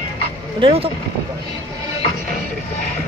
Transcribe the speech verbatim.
Udah nutup.